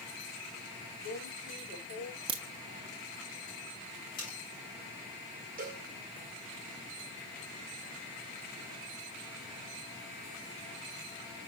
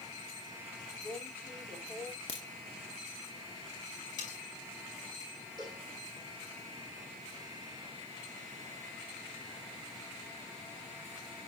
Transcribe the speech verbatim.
Then through the hole.